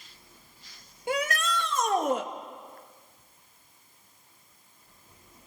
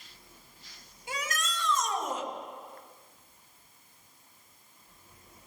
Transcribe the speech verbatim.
No!